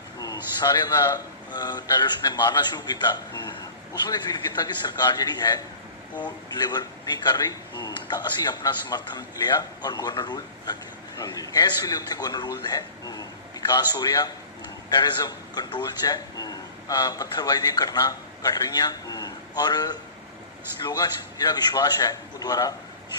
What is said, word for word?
सारे दा टैररिस्ट ने मारना शुरू किया, उस वे फील किया कि सरकार जिहड़ी है वो डिलीवर नहीं कर रही, तो असी अपना समर्थन लिया और गवर्नर रूल रखा। इस वे उत्थे गवर्नर रूल है, विकास हो रहा, टैररिज्म कंट्रोल च है, पत्थरबाजी दी घटना घट रही और लोगों च जिहड़ा विश्वास है वो दोबारा